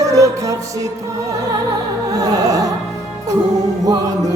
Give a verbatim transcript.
걸어갑시다. 구원을